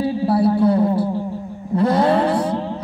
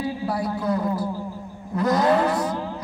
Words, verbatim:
by God. Wars